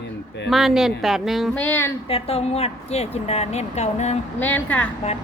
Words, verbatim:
มาเน้นแปดหนึ่งแม่นแต่ตรงวัดเจ๊จินดาเน้นเก้าหนึ่งแม่นค่ะบัด